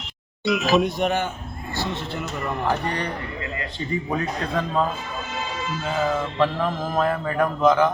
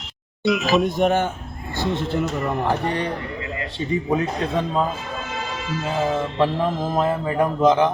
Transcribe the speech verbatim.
police દ્વારા શું સૂચનો કરવામાં આજે સિટી પોલીસ સ્ટેશનમાં પન્ના મોમાયા મેડમ દ્વારા